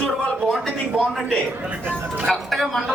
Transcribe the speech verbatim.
వాళ్ళు బాగుంటే నీకు బాగున్నట్టే. కరెక్ట్ గా మండలం